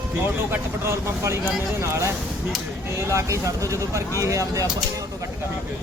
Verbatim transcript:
auto ਕੱਟ petrol pump ਵਾਲੀ ਗੱਲ ਇਹਦੇ ਨਾਲ ਹੈ, ਤੇ ਲਾ ਕੇ ਛੱਡ ਦੋ, ਜਦੋਂ ਭਰ ਗਈ ਇਹ ਆਪਦੇ ਆਪ ਆਟੋ ਕੱਟ ਕਰ